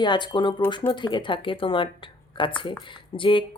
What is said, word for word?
আজ কোনো প্রশ্ন থেকে থাকে তোমার কাছে যে